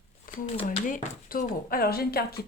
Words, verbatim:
pour les taureaux. Alors, j'ai une carte qui